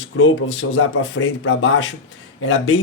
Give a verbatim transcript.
scroll para você usar para frente, para baixo. Era bem